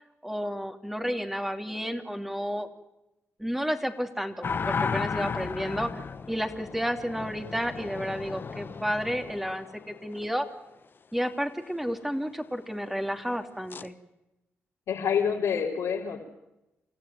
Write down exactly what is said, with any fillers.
o no rellenaba bien, o no no lo hacía, pues, tanto, porque apenas iba aprendiendo. Y las que estoy haciendo ahorita, y de verdad digo: "Qué padre el avance que he tenido", y aparte que me gusta mucho porque me relaja bastante. Es ahí donde puedes no